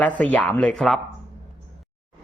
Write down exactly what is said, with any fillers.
และสยามเลยครับ